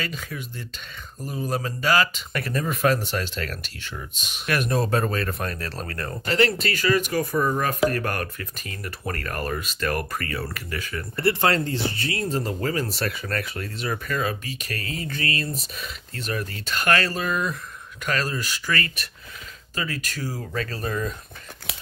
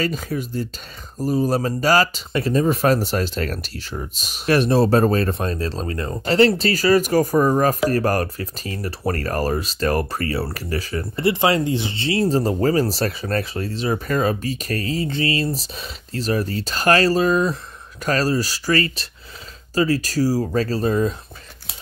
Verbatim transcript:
Here's the Lululemon dot. I can never find the size tag on t-shirts. If you guys know a better way to find it, let me know. I think t-shirts go for roughly about fifteen to twenty dollars still, pre-owned condition. I did find these jeans in the women's section actually. These are a pair of B K E jeans. These are the Tyler, Tyler Straight, thirty-two regular